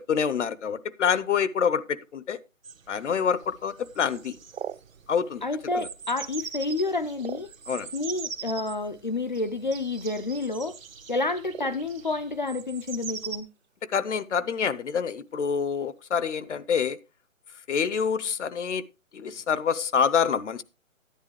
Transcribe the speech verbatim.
తూనే ఉన్నారు కాబట్టి ప్లాన్ బోయ్ కూడా ఒకటి పెట్టుకుంటే, ప్లాన్ ఓ వర్కౌట్ కాకపోతే ప్లాన్ బి అవుతుంది అయితే ఖచ్చితంగా. ఆహ్, ఈ ఫెయిల్యూర్ అనేది అవునండి. మీ ఆహ్, మీరు ఎదిగే ఈ జర్నీలో ఎలాంటి టర్నింగ్ పాయింట్‌గా అనిపించింది మీకు? అంటే టర్నింగ్ టర్నింగే అండి. నిజంగా ఇప్పుడు ఒకసారి ఏంటంటే ఫెయిల్యూర్స్ అనేటివి సర్వసాధారణం మనిషి